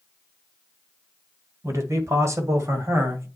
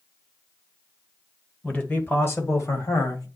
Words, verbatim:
Would it be possible for her